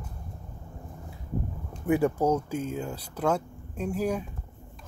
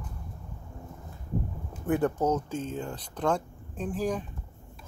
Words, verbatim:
with a faulty uh, strut in here.